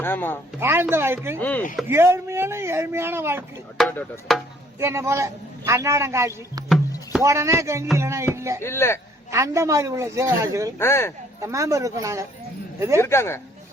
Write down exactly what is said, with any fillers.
ஆமா வாழ்ந்த வாழ்க்கை ஏழ்மையான ஏழ்மையான வாழ்க்கை. என்ன போல அன்னாடம் காட்சி உடனே கஞ்சி இல்லைன்னா இல்ல இல்ல அந்த மாதிரி உள்ள சிவராசிகள் மேம்பர் இருக்காங்க இருக்காங்க.